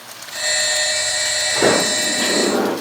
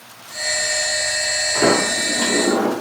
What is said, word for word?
(no speech)